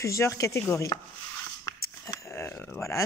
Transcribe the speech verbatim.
plusieurs catégories. Euh, voilà,